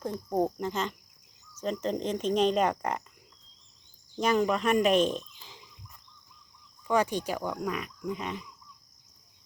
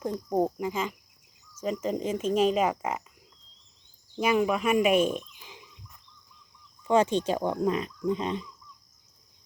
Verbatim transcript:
เพิ่งปลูกนะคะส่วนต้นอื่นที่ไงแล้วก็ยังบ่ทันได้พอที่จะออกหมากนะคะ